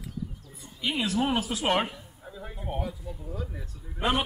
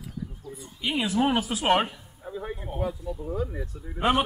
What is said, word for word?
Ingen som har något förslag? Ja, vi har ingen på allt som har brunnit. Så det är det.